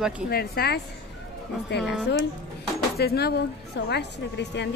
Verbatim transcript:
Aquí. Versace, este uh-huh. el azul. Este es nuevo, Sauvage de Christian